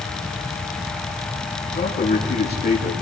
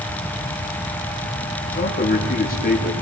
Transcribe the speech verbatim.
It's also a repeated statement